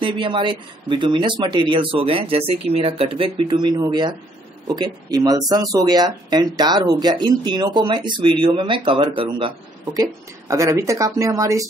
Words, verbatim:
जितने भी हमारे बिटुमिनस मटेरियल्स हो गए, जैसे कि मेरा कटवेक बिटुमिन हो गया, ओके, इमल्सन्स हो गया एंड टार हो गया, इन तीनों को मैं इस वीडियो में मैं कवर करूंगा। ओके, अगर अभी तक आपने हमारे इस